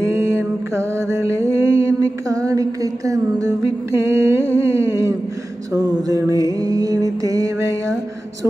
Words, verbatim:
என் காதலே என்னை காணிக்கை தந்து விட்டேன். சோதனை இனி தேவையா?